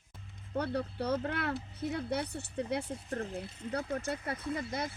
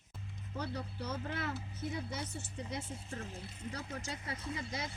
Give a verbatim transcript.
od oktobra hiljadu devetsto četrdeset prve do početka hiljadu devetsto